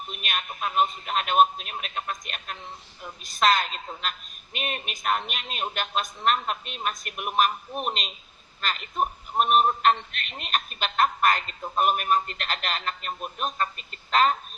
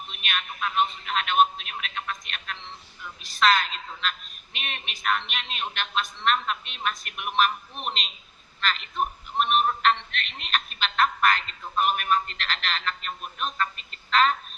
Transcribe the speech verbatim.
waktunya, atau kalau sudah ada waktunya mereka pasti akan e, bisa gitu. Nah ini misalnya nih udah kelas enam tapi masih belum mampu nih. Nah itu menurut Anda ini akibat apa gitu? Kalau memang tidak ada anak yang bodoh tapi kita